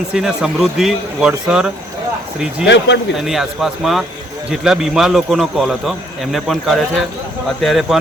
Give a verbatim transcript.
ને સમૃદ્ધિ વડસર શ્રીજી એની આસપાસમાં જેટલા બીમાર લોકોનો કોલ હતો એમને પણ કાઢે છે. અત્યારે પણ